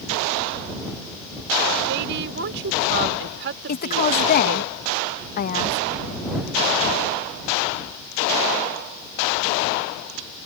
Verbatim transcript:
Katie, won't you come and cut the Is the cause there? I asked.